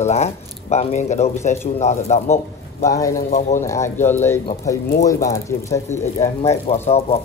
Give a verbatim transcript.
lá ba miếng cả đô bị xe chu nó đậm mục ba hay năng bong bóng này ai cho lên mà thấy muối bàn chỉ xe cứ ích em mẹ quả so